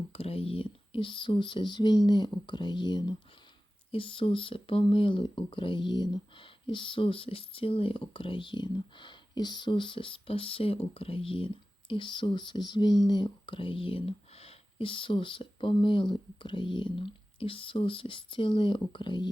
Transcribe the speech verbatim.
Україну. Ісусе, звільни Україну. Ісусе, помилуй Україну. Ісусе, зціли Україну. Ісусе, спаси Україну. Ісусе, звільни Україну. Ісусе, помилуй Україну. Ісусе, зціли Україну.